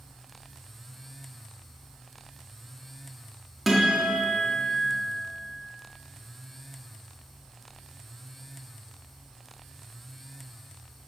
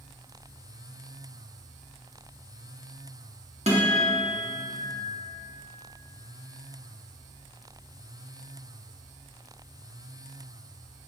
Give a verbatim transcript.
(no speech)